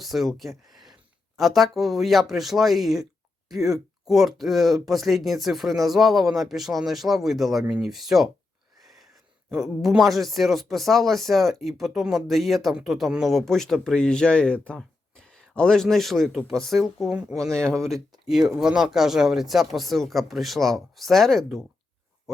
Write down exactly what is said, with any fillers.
ссылки. А так я прийшла і код, останні цифри назвала, вона пішла, знайшла, видала мені. Все. Бумажечці розписалася і потім віддає, там, хто там, нова почта приїжджає. Та. Але ж знайшли ту посилку, вони говорять, і вона каже, говорить, ця посилка прийшла в середу.